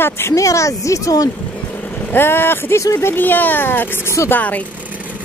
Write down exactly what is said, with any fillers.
تحميره الزيتون. آه خديت ويبان ليا كسكسو داري.